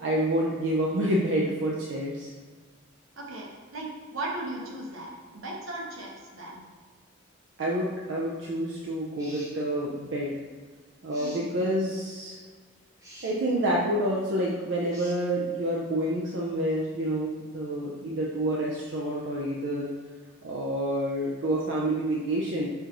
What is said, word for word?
I won't give up my bed for chairs. Okay, like what would you choose then? Beds or chairs then? I would I would choose to go with the bed, uh, because I think that would also, like, whenever you are going somewhere, you know, the, either to a restaurant or either or to a family vacation.